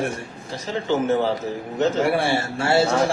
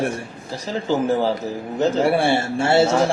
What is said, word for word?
कशाला टोमणे मारतोय?